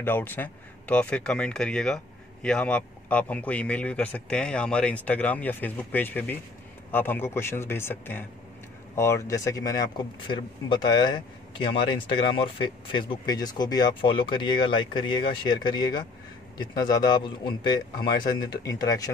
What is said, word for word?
Doubts हैं तो आप फिर कमेंट करिएगा, या हम आप आप हमको ईमेल भी कर सकते हैं, या हमारे इंस्टाग्राम या फेसबुक पेज पे भी आप हमको क्वेश्चंस भेज सकते हैं। और जैसा कि मैंने आपको फिर बताया है कि हमारे इंस्टाग्राम और फे, फेसबुक पेजेस को भी आप फॉलो करिएगा, लाइक करिएगा, शेयर करिएगा। जितना ज़्यादा आप उन पे हमारे साथ इंटरेक्शन